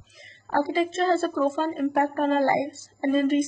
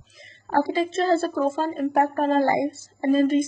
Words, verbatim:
Architecture has a profound impact on our lives, and in recent